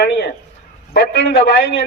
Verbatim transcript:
button दबाएंगे